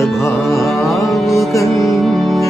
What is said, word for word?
ഭാവുകങ്ങൾ